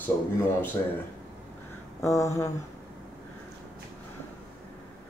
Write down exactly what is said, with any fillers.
So, you know what I'm saying? Uh-huh.